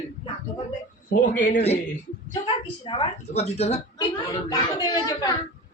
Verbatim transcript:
না জোগাড় দে ও গেলে জোগাড় কিসের আবার জোগাড় দিতে না কাকে দেবে জোগাড়